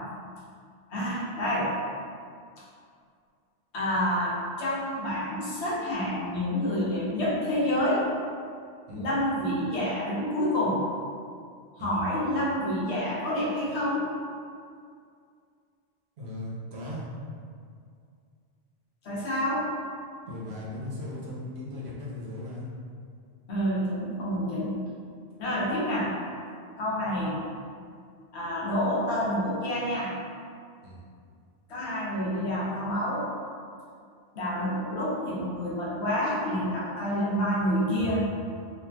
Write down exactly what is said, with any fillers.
À, đây. À, trong bảng xếp hạng những người đẹp nhất thế giới, Ừm. Lâm Vy Dạ đứng cuối cùng. Ừm. Hỏi Lâm Vy Dạ có đẹp hay không? Ờ, có. Tại sao? Bởi bà đứng sâu trong những người đẹp nhất thế giới mà. Ừ, chuẩn không hoàn chỉnh. Rồi tiếp nè, câu này à, đố tên một quốc gia nha. Ừm. Có hai người đi đào kho báu. Đào được một lúc thì một người mệt quá liền đặt tay lên vai người kia.